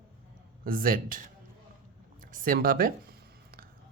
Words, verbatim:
Z. সেমভাবে